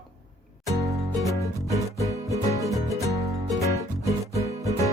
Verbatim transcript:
(no speech)